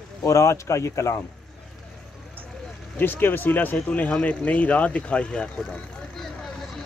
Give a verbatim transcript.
और आज का ये कलाम जिसके वसीला से तूने हमें एक नई राह दिखाई है खुदा।